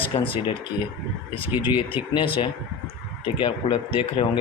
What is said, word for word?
Consider किए। इसकी जो ये थिकनेस है, ठीक है, आप लोग देख रहे होंगे